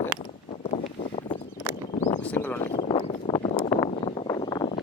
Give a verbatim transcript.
single only.